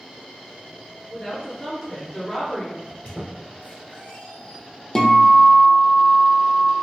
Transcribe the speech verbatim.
Without the thumbprint, the robbery